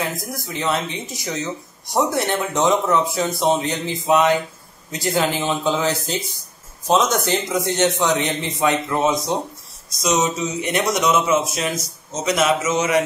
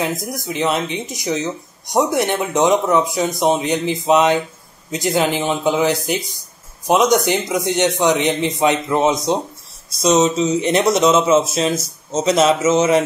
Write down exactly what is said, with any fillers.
Friends, in this video I am going to show you how to enable developer options on Realme five, which is running on ColorOS six. Follow the same procedure for Realme five Pro also. So to enable the developer options, open the app drawer and